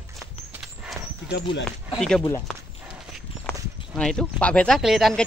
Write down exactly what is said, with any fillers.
Tiga bulan. Tiga bulan. Nah itu Pak Beta kelihatan kecil.